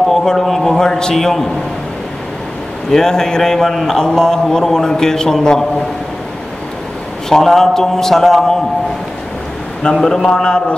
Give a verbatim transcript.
புகழும் புகழ்ச்சியும் ஏக இறைவன் அல்லாஹ் ஒருவனுக்கே சொந்தம். ஸலாத்தும் சலாமும் நம் பெருமானார்